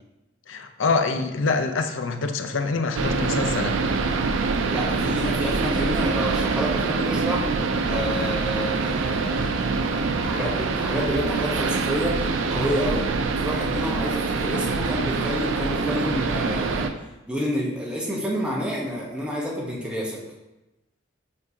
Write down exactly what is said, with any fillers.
اه إي- لا للاسف انا ما حضرتش افلام انمي، انا حضرت مسلسلات. لا، في في افلام انمي انا برشحها لك، ممكن تسمع. آه، حاجات حاجات بجد، حاجات فلسفيه قويه قوي. في واحد منهم عايز افتكر اسمه، كان بيتكلم كان بيتكلم آه، بيقول ان اسم الفيلم معناه ان ان انا عايز اكل بنكرياسك.